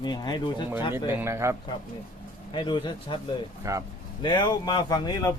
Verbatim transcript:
นี่ให้ดูชัดๆเลยนะครับครับนี่ให้ดูชัดๆเลยครับแล้วมาฝั่งนี้เรา